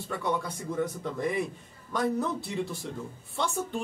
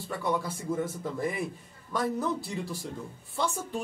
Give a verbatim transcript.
para colocar segurança também, mas não tire o torcedor. Faça tudo.